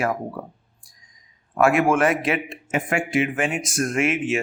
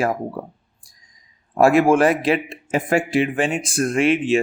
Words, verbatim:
क्या होगा। आगे बोला है get affected when its radius